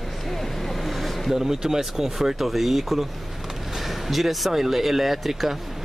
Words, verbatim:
dando muito mais conforto ao veículo. Direção elétrica,